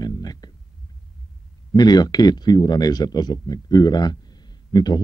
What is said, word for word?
mennek. Millie a két fiúra nézett, azok meg ő rá, mintha